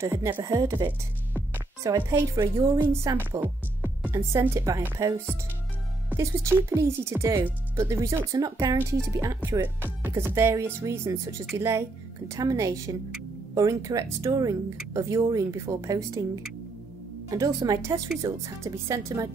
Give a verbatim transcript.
doctor had never heard of it, so I paid for a urine sample and sent it via post. This was cheap and easy to do, but the results are not guaranteed to be accurate because of various reasons such as delay, contamination, or incorrect storing of urine before posting. And also my test results had to be sent to my